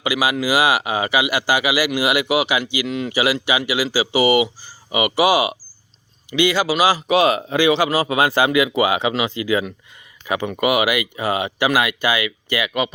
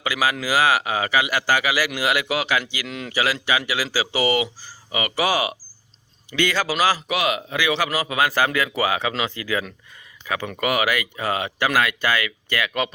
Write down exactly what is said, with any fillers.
ปริมาณเนื้ออ่าการอัตราการแลกเนื้ออะไรก็การกินเจริญการเจริญเติบโตเอ่อก็ดีครับผมเนาะก็เร็วครับเนาะประมาณสามเดือนกว่าครับเนาะสี่เดือนครับผมก็ได้อ่าจำหน่ายจ่ายแจกออก